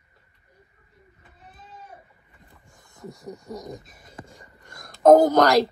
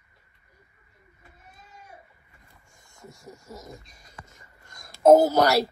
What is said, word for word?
Oh my